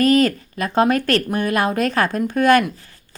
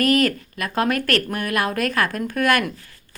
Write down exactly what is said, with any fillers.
มีดแล้วก็ไม่ติดมือเราด้วยค่ะเพื่อนๆ